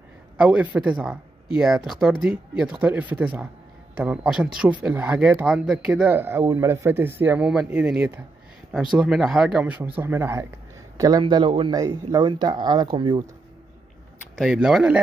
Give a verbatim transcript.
او اف تسعة، يا تختار دي يا تختار اف تسعة. تمام، عشان تشوف الحاجات عندك كده او الملفات السي عموما ايه دنيتها، ممسوح منها حاجه ومش ممسوح منها حاجه. الكلام ده لو قلنا ايه لو انت على كمبيوتر. طيب لو انا